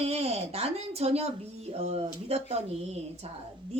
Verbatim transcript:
나는 전혀 미, 어, 믿었더니 자, 니